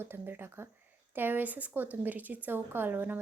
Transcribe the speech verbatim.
कोथिंबीर टाका. त्यावेळेसच कोथिंबीरीची चव कालवणामध्ये